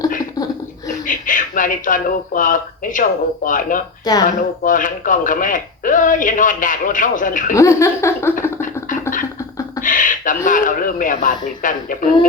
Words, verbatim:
มาในตอนโอปอในช่องโอปอเนาะตอนโอปอหันกล้องเข้ามาเอ้ยยันหอดดากรถเท่าซะเลยสัมภาษณ์เอาเรื่องแม่บาดอีกสั้นจะเพิ่ง